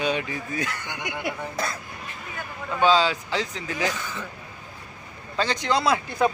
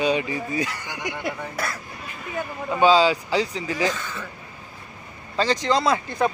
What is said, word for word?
நம்ம அஜித் செந்தில் தங்கச்சி வாமா டீ சாப்பிட்டு